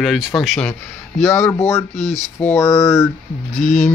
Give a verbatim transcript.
that it's functioning. The other board is for the